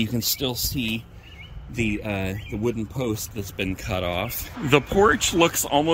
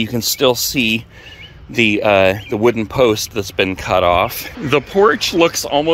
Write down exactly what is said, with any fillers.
You can still see the uh, the wooden post that's been cut off. The porch looks almost